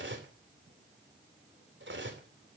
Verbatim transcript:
(no speech)